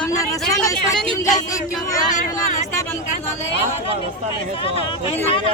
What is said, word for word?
रस्ता बंद कर